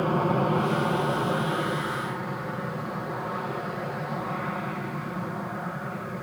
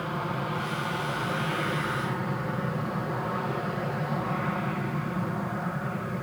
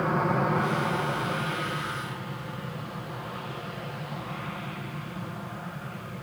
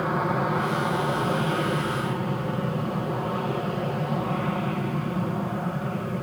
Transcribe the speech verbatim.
(no speech)